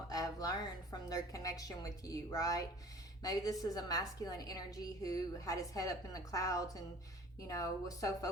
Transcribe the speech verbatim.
have learned from their connection with you, right? Maybe this is a masculine energy who had his head up in the clouds and, you know, was so focused